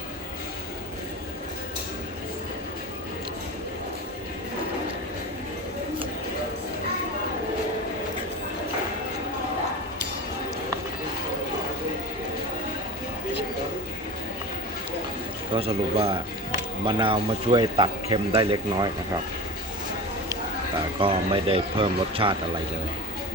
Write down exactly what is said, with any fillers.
ก็สรุปว่ามะนาวมาช่วยตัดเค็มได้เล็กน้อยนะครับแต่ก็ไม่ได้เพิ่มรสชาติอะไรเลย